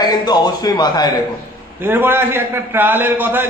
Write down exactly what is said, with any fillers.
কিন্তু অবশ্যই মাথায় রেখো। এরপরে আসি একটা ট্রায়ালের কথা,